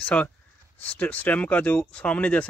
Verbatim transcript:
सा स्टेम का जो सामने जैसे